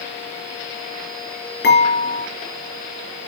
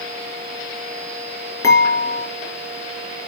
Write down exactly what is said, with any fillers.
(no speech)